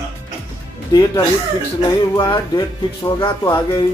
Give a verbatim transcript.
date अभी fix नहीं हुआ है, डेट फिक्स होगा तो आगे ही